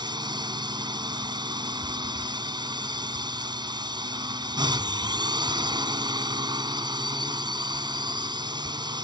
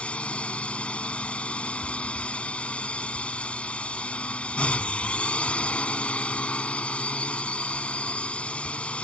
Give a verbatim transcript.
(no speech)